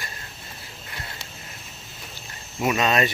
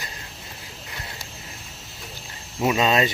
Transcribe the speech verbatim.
More nice.